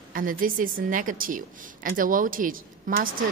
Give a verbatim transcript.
and this is negative, and the voltage must